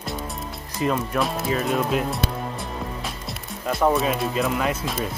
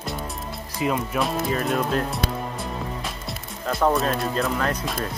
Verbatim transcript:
See them jump here a little bit. That's all we're gonna do, get them nice and crisp.